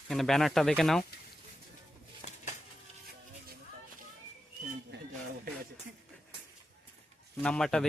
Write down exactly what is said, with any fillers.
এখানে ব্যানারটা দেখে নাও। নাম্বারটা